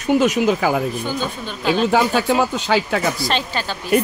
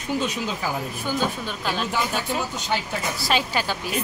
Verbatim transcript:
সুন্দর সুন্দর কালার, এগুলো সুন্দর সুন্দর কালার। এগুলো দাম থাকছে মাত্র ষাট টাকা পিস। ষাট টাকা পিস।